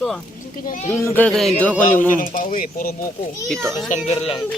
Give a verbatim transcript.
Ito ah. Yung gagawin ito, kunin mo. Pauwi, puro buko. Pito. Number lang.